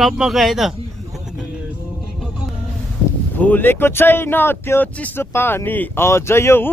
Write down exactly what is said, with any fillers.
टपमा गए त भुलेको छैन त्यो चिसो पानी अझ यो